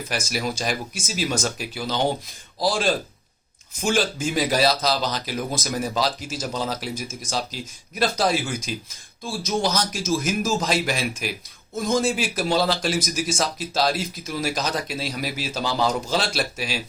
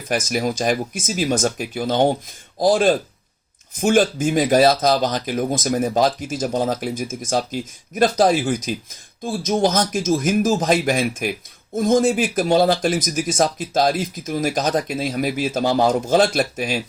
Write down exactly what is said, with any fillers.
फैसले हों, चाहे वो किसी भी मज़हब के क्यों ना हो। और फुलत भी मैं गया था, वहाँ के लोगों से मैंने बात की थी जब मौलाना कलीम सिद्दीकी साहब की गिरफ्तारी हुई थी। तो जो वहाँ के जो हिंदू भाई बहन थे उन्होंने भी मौलाना कलीम सिद्दीकी साहब की तारीफ़ की, तो उन्होंने कहा था कि नहीं, हमें भी ये तमाम आरोप गलत लगते हैं।